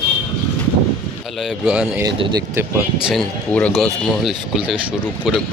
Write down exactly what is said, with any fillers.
hello everyone, এই যে দেখতে পাচ্ছেন পুরো গজমহল স্কুল থেকে শুরু করে